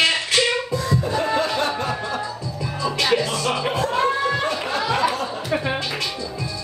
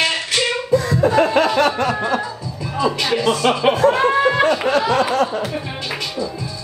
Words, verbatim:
Oh, yes.